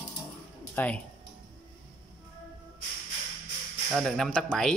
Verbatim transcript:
đây, nó được năm tấc bảy.